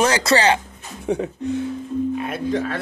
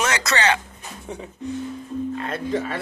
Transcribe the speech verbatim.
Blood crap. I, I